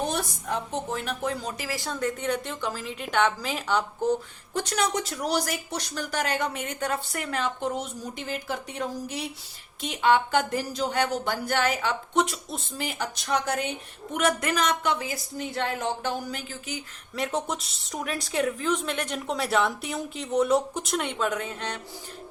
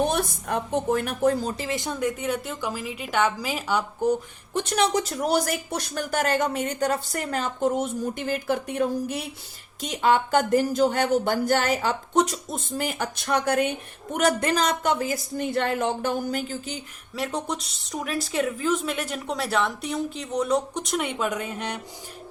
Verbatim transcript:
रोज आपको कोई ना कोई मोटिवेशन देती रहती हूँ कम्युनिटी टैब में। आपको कुछ ना कुछ रोज एक पुश मिलता रहेगा मेरी तरफ से। मैं आपको रोज मोटिवेट करती रहूंगी कि आपका दिन जो है वो बन जाए, आप कुछ उसमें अच्छा करें, पूरा दिन आपका वेस्ट नहीं जाए लॉकडाउन में। क्योंकि मेरे को कुछ स्टूडेंट्स के रिव्यूज मिले जिनको मैं जानती हूँ कि वो लोग कुछ नहीं पढ़ रहे हैं,